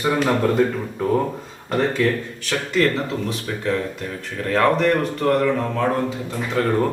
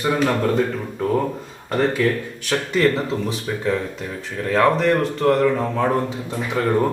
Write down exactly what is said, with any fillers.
ಹೆಸರನ್ನ ಬರೆದಿಟ್ಬಿಟ್ಟು ಅದಕ್ಕೆ ಶಕ್ತಿಯನ್ನ ತುಂಬಿಸ್ಬೇಕಾಗತ್ತೆ ವೀಕ್ಷಕರೇ. ಯಾವುದೇ ವಸ್ತು ಆದರೂ ನಾವು ಮಾಡುವಂತಹ ತಂತ್ರಗಳು